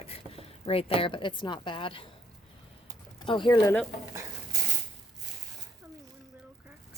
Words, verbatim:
right there, but it's not bad. Oh, here, Lulu. Only one little crack.